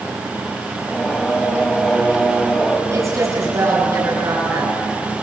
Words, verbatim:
It's just as well we never got that.